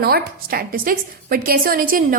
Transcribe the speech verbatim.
not statistics, but कैसे होने चाहिए